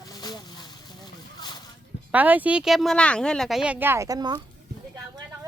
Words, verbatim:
ป้าเฮ้ยชี้เก็บเมื่อล่างเฮ้ยแล้วก็แยกย้ายกันมั้ง